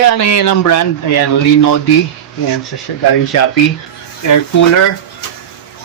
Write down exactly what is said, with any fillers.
Ayan, ayan ang brand. Ayan, Linodi. Ayan, sa galing Shopee. Air cooler.